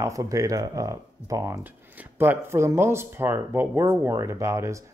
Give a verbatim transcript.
alpha beta uh, bond. But for the most part, what we're worried about is